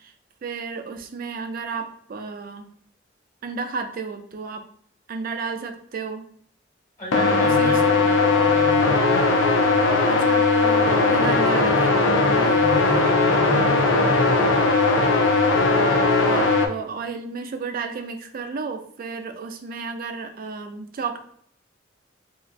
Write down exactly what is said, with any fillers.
फिर उसमें अगर आप अ, अंडा खाते हो तो आप अंडा डाल सकते हो। उसे अच्छा आपको बिना अंडे वाला खाना पसंद है तो आप ऑयल में शुगर डाल के मिक्स कर लो। फिर उसमें अगर चॉक